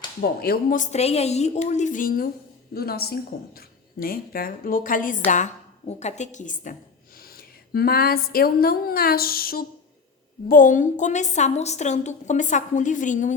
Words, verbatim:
Bom, eu mostrei aí o livrinho do nosso encontro, né? Para localizar o catequista. Mas eu não acho bom começar mostrando, começar com o livrinho